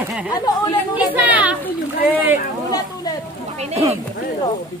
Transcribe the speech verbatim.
Ano ulan ulan? Isa! Ulat ulat. Makinig.